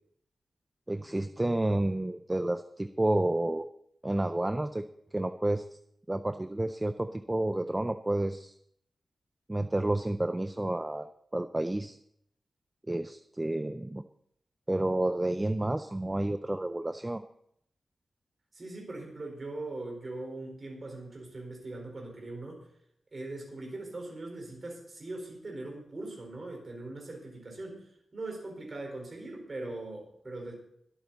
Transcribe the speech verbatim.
Existen de las tipo en aduanas, de que no puedes, a partir de cierto tipo de dron, no puedes meterlo sin permiso a- al país. Este, pero de ahí en más no hay otra regulación. Sí, sí, por ejemplo, yo, yo un tiempo hace mucho que estoy investigando cuando quería uno, eh, descubrí que en Estados Unidos necesitas sí o sí tener un curso, ¿no? Y tener una certificación. No es complicada de conseguir, pero, pero de-